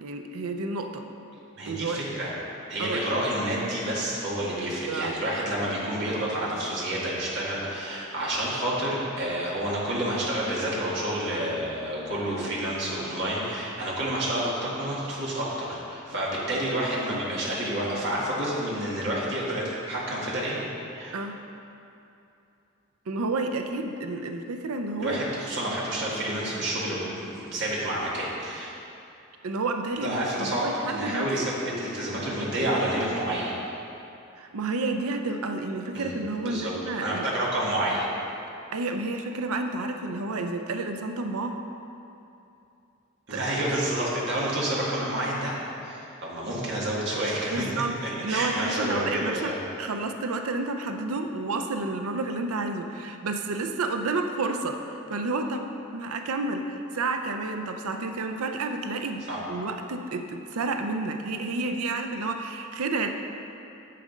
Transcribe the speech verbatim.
يعني هي دي النقطة. ما هي دي اللي هو الفكرة، هي آه الإغراء يعني المادي بس هو اللي بيفرق، يعني بالضبط. الواحد لمّا بيكون بيضغط على نفسه زيادة يشتغل عشان خاطر آآ هو أنا كل ما هاشتغل بالذات لو شغل كلّه freelance وأونلاين، أنا كل ما هاشتغل أكتر كل ما هاخد فلوس أكتر، فبالتالي الواحد ما بيبقاش قادر يوقّف، عارفة جزء من إن الواحد يقدر يتحكم في ده إيه؟ آه. إن هو ي أكيد ال الفكرة إن هو الواحد خصوصًا لو حد بيشتغل freelance مش شغل ثابت مع مكان. إن هو بيتهيأ لي عارف إن صعب دلوقتي إن حتى يحاول الناس يثبّت التزاماته المادية على limit معيّن. ما هي دي هتبقى يعني فكرة إن إمم، هو إن بالضبط، أنا إحنا محتاج رقم معيّن. أيوه، ما هي الفكرة بقى أنت عارف اللي هو إذا اتقال الإنسان طماع أيوه بالضبط، أنت أول ما توصل لرقم معيّن ده، طب ما ممكن أزوّد شوية كمان بالضبط، اللي هو تحس عشان إن هو لقيت ربنا نفسك شوية. خلّصت الوقت اللي أنت محدده وواصل للمبلغ اللي أنت عايزه، بس لسه قدامك فرصة، فاللي هو طب ما أكمّل ساعة كمان، طب ساعتين كمان، فجأة بتلاقي صح. الوقت ات ات اتسرق منك، هي هي دي عارف اللي هو خدعة